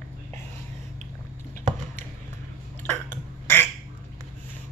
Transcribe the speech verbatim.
(no speech)